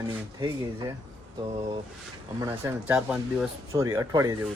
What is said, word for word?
થઈ ગઈ છે. તો હમણાં છે ને ચાર પાંચ દિવસ સોરી અઠવાડિયે જેવું